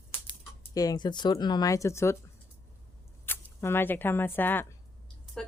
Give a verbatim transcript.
แกงสุดๆหน่อไม้สุดๆหน่อไม้จากธรรมชาติสด